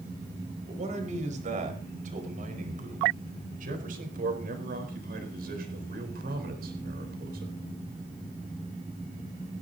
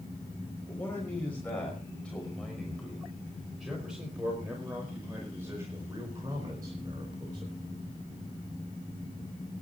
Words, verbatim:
But what I mean is that, until the mining boom, Jefferson Thorpe never occupied a position of real prominence in Mariposa.